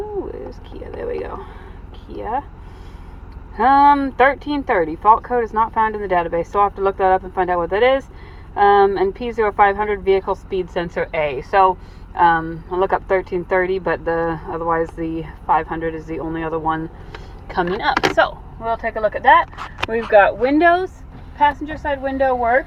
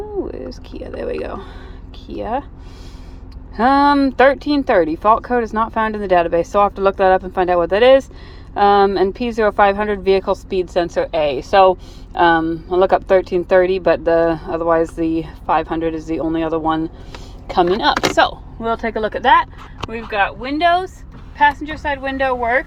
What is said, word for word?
Where's Kia? There we go. Kia. Um, thirteen thirty. Fault code is not found in the database, so I'll have to look that up and find out what that is. Um, and P zero five hundred vehicle speed sensor A. So um, I'll look up thirteen thirty, but the otherwise the five hundred is the only other one coming up. So we'll take a look at that. We've got windows, passenger side window work.